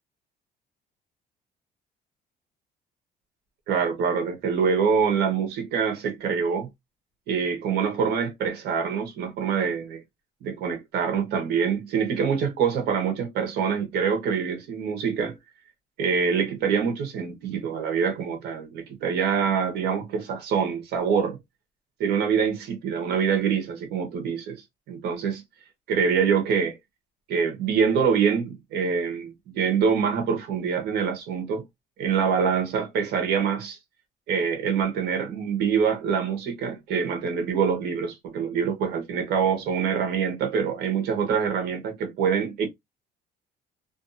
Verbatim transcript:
Claro, claro, desde luego la música se creó eh, como una forma de expresarnos, una forma de, de- de conectarnos también. Significa muchas cosas para muchas personas y creo que vivir sin música eh, le quitaría mucho sentido a la vida como tal, le quitaría, digamos que sazón, sabor. Sería una vida insípida, una vida gris, así como tú dices. Entonces, creería yo que, que viéndolo bien, eh, yendo más a profundidad en el asunto, en la balanza pesaría más eh, el mantener viva la música que mantener vivos los libros, porque los libros, pues al fin y al cabo, son una herramienta, pero hay muchas otras herramientas que pueden